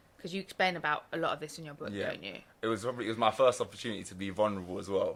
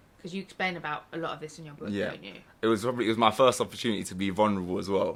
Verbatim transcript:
Because you explain about a lot of this in your book, yeah. don't you? It was, it was my first opportunity to be vulnerable as well.